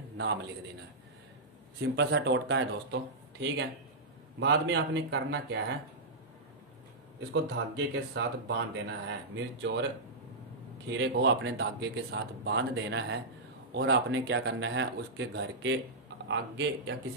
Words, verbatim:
नाम लिख देना है। सिंपल सा टोटका है दोस्तों, ठीक है। बाद में आपने करना क्या है, इसको धागे के साथ बांध देना है। मिर्च और खीरे को अपने धागे के साथ बांध देना है और आपने क्या करना है, उसके घर के आगे या किसी